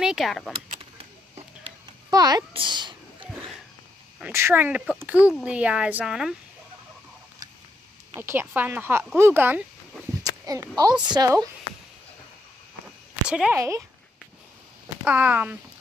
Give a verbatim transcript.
make out of them. But I'm trying to put googly eyes on them. I can't find the hot glue gun. And also, today, um,